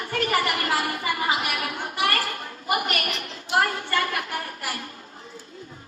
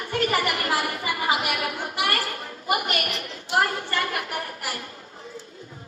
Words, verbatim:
सबसे ज्यादा बीमारी इंसान कहाँ पे अगर होता है वो पेट और इंसान करता रहता है।